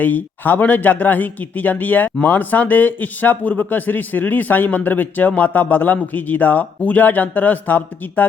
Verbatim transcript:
ਹਵਨ ਜਗ ਰਾਹੀਂ ਕੀਤੀ ਜਾਂਦੀ ਹੈ। ਮਾਨਸਾ ਦੇ ਇੱਛਾ ਪੂਰਵਕ ਸ੍ਰੀ ਸਿਰੜੀ ਸਾਈ ਮੰਦਿਰ ਵਿੱਚ ਮਾਤਾ ਬਗਲਾ ਮੁਖੀ ਜੀ ਦਾ ਪੂਜਾ ਜੰਤਰ ਸਥਾਪਿਤ ਕੀਤਾ